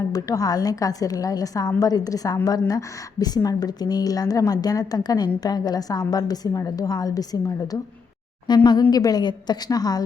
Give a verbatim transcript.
ಆಗಿಬಿಟ್ಟು ಹಾಲನ್ನೇ ಕಾಸಿರಲ್ಲ, ಇಲ್ಲ ಸಾಂಬಾರು ಇದ್ದರೆ ಸಾಂಬಾರನ್ನ ಬಿಸಿ ಮಾಡಿಬಿಡ್ತೀನಿ, ಇಲ್ಲಾಂದರೆ ಮಧ್ಯಾಹ್ನದ ತನಕ ನೆನಪೇ ಆಗಲ್ಲ ಸಾಂಬಾರು ಬಿಸಿ ಮಾಡೋದು, ಹಾಲು ಬಿಸಿ ಮಾಡೋದು. ನನ್ನ ಮಗನಿಗೆ ಬೆಳಗ್ಗೆ ಎದ್ದ ತಕ್ಷಣ ಹಾಲು